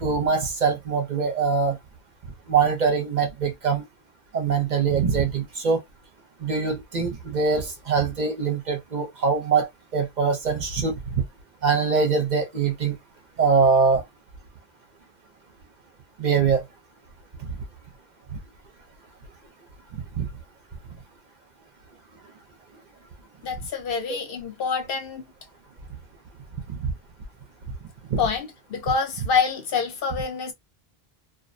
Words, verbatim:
too much self motivate uh, monitoring might become uh, mentally exciting. So, do you think there's healthy limited to how much a person should analyze their eating uh, behavior? That's a very important point because while self awareness